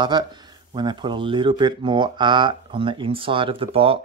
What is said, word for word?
love it when they put a little bit more art on the inside of the box.